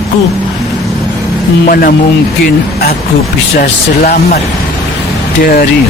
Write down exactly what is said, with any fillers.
ko. Mana mungkin aku bisa selamat dari